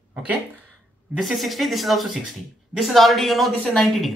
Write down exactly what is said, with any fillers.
Okay. This is sixty. This is also sixty. This is already, you know, this is ninety degrees.